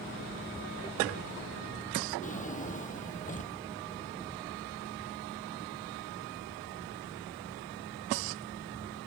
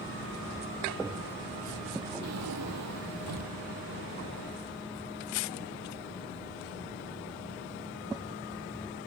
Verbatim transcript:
(no speech)